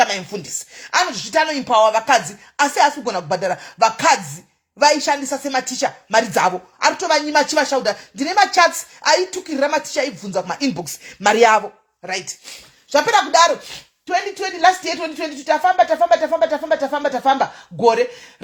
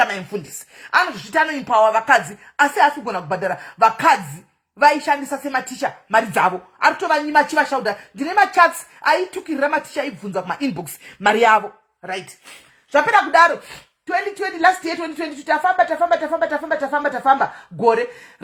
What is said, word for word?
kama mfundisi ano tuchitano empower vakadzi asi asugona kubhadhara vakadzi vaishandisa sematicha mari dzavo ari tovanyima chivashauda ndine machats aitukirira maticha aibvunza kuma inbox mari yavo right zvapera kudaro twenty twenty last year twenty twenty tafamba tafamba tafamba tafamba tafamba tafamba gore